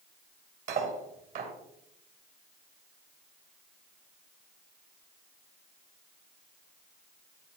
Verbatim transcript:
(no speech)